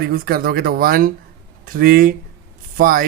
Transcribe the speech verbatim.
use कर दोगे तो वन थ्री फाइव